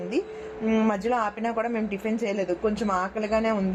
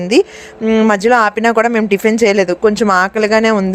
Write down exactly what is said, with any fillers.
మధ్యలో ఆపినా కూడా మేము టిఫిన్ చేయలేదు, కొంచెం ఆకలిగానే ఉంది.